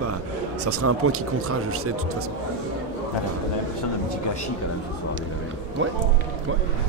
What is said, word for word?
Ça sera un point qui comptera, je sais, de toute façon. On a l'impression d'un petit gâchis quand même ce soir. Ouais, ouais.